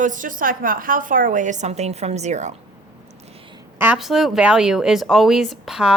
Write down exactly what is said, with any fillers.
So it's just talking about how far away is something from zero. Absolute value is always positive.